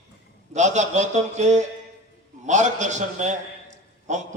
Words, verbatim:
दादा गौतम के मार्गदर्शन में हम